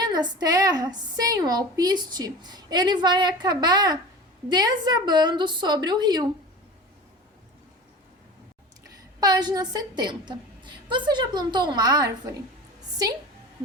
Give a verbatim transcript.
pequenas terras, sem o alpiste, ele vai acabar desabando sobre o rio. Página setenta. Você já plantou uma árvore? Sim?